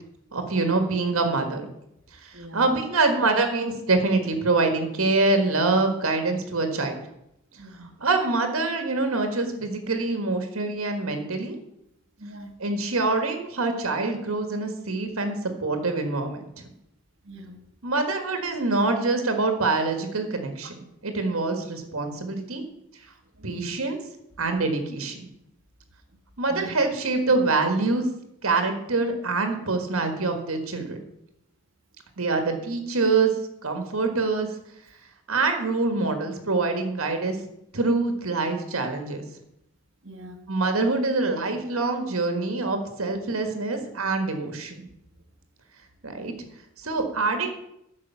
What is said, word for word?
of you know being a mother. Uh, Yeah. being a mother means definitely providing care, love, guidance to a child. Yeah. A mother, you know, nurtures physically, emotionally, and mentally, Yeah. ensuring her child grows in a safe and supportive environment. Yeah. Motherhood is not just about biological connection, it involves responsibility, patience, and dedication. Mother Yeah. helps shape the values, character, and personality of their children. They are the teachers, comforters, and role models providing guidance through life challenges. Yeah. Motherhood is a lifelong journey of selflessness and devotion, right? So, adding